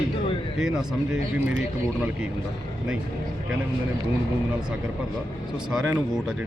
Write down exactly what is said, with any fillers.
ਇਹ ਨਾ ਸਮਝੇ ਵੀ ਮੇਰੀ ਇੱਕ ਵੋਟ ਨਾਲ ਕੀ ਹੁੰਦਾ, ਨਹੀਂ ਕਹਿੰਦੇ ਹੁੰਦੇ ਨੇ ਬੂੰਦ ਬੂੰਦ ਨਾਲ ਸਾਗਰ ਭਰਦਾ। ਸੋ ਸਾਰਿਆਂ ਨੂੰ ਵੋਟ ਆ